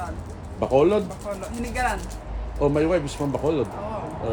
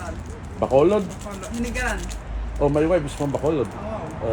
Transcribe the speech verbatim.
Bacolod? Bacolod. Hinigaran. Oh, my wife is from Bacolod. Oh. Uh,